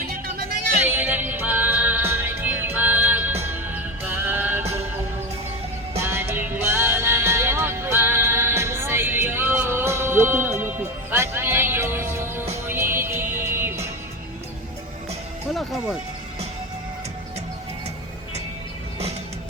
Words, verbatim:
Kailanman di magbabago, naniwala naman sa'yo. Ba't ngayon iniwan? Wala ka ba?